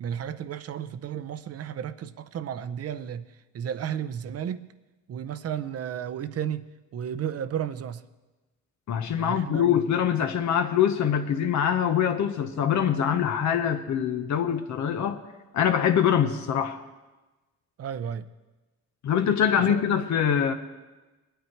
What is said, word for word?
من الحاجات الوحشه برضه في الدوري المصري ان احنا بنركز اكتر مع الانديه اللي زي الاهلي والزمالك، ومثلا آه، وايه تاني، وبيراميدز مثلا. عشان يعني معاهم احنا فلوس، بيراميدز عشان معاها فلوس فمركزين معاها وهي توصل. الصراحه بيراميدز عامله حاله في الدوري بطريقه، انا بحب بيراميدز الصراحه. ايوه ايوه. طب انت بتشجع مين كده في